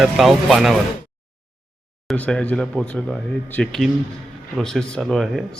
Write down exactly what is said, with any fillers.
ताव पानावर सयाजीला पोहोचलेलो आहे. चेक इन प्रोसेस चालू आहे.